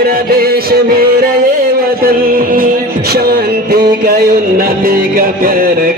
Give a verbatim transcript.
मेरा देश मेरा ये वतन, शांति का उन्नति का प्यार